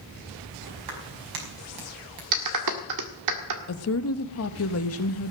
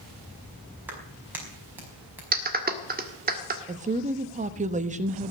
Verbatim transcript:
A third of the population have